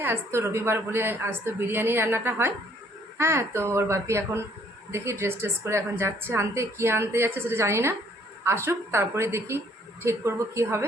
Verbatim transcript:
আজ তো রবিবার বলে আজ তো বিরিয়ানি রান্নাটা হয়। হ্যাঁ, তো ওর বাপি এখন দেখি ড্রেস ট্রেস করে এখন যাচ্ছে আনতে। কি আনতে যাচ্ছে সেটা জানি না, আসুক তারপরে দেখি ঠিক করব কি হবে।